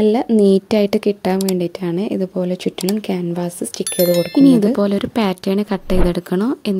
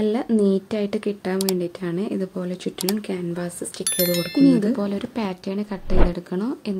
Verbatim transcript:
നല്ല നീറ്റായിട്ട് കിട്ടാൻ വേണ്ടിയിട്ടാണ് ഇതുപോലെ ചുറ്റിനും ക്യാൻവാസ് സ്റ്റിക്ക് ചെയ്ത് കൊടുക്കുന്നത്. ഇനി ഇതുപോലെ ഒരു പാറ്റേൺ കട്ട് ചെയ്തെടുക്കണം.